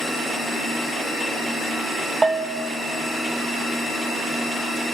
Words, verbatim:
(no speech)